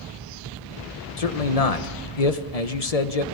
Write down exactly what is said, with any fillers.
Certainly not. If, as you said, Jet